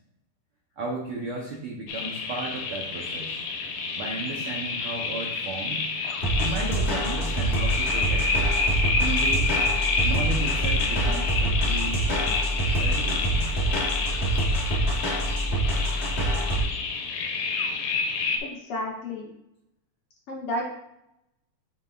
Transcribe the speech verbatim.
Our curiosity becomes part of that process. By understanding how Earth formed, we might also understand how to protect it. In a way, knowledge itself becomes a key strategy. Exactly. And that